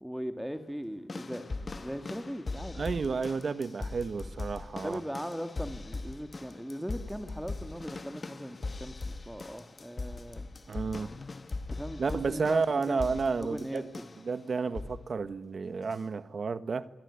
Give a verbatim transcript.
ويبقى ايه في زي زي شرابيك عادي. ايوه ايوه ده بيبقى حلو الصراحه. ده بيبقى عامل اصلا الازاز الكامل. الازاز الكامل حلاوته ان هو بيدخلك مثلا الشمس اه اه لا بس انا انا انا بجد انا بفكر اللي اعمل الحوار ده